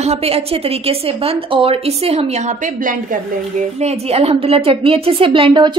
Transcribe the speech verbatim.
यहाँ पे अच्छे तरीके से बंद और इसे हम यहाँ पे ब्लेंड कर लेंगे। ले जी अल्हम्दुलिल्लाह चटनी अच्छे से ब्लेंड हो